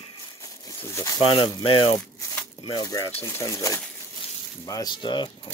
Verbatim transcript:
This is the fun of mail, mail graphs. Sometimes I buy stuff.